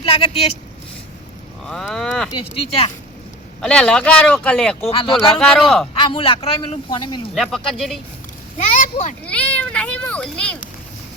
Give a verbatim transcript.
લાગે ટેસ્ટ હા ટેસ્ટી ચા અલે લગારો કલે કોક તો લગારો આ મુ લાકરો મેલું ફોને મેલું લે પકડ જેડી લે ફોન લીવ નહીં મુ લીવ